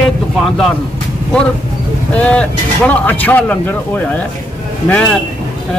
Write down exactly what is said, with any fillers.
दुकानदार और बड़ा अच्छा लंगर होया है। मैं